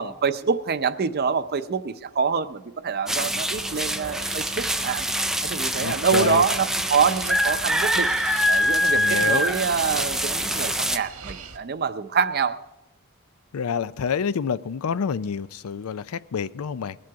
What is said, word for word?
Facebook hay nhắn tin cho nó bằng Facebook thì sẽ khó hơn, bởi vì có thể là do nó ít lên uh, Facebook à, thì mình thấy là đâu đó nó có những cái khó khăn nhất định uh, giữa cái việc kết nối uh, giữa những người trong nhà của mình uh, nếu mà dùng khác nhau. Ra là thế, nói chung là cũng có rất là nhiều sự gọi là khác biệt đúng không bạn?